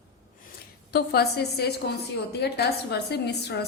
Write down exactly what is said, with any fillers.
तो first stage कौन सी होती है? Trust versus mistrust